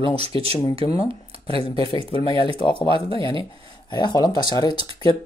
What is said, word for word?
bilan ushib ketishi mumkinmi? Present perfect bo'lmaganlikning oqibatida, ya'ni aya xolam tashqariga chiqib ket